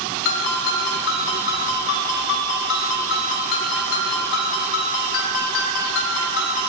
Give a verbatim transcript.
(no speech)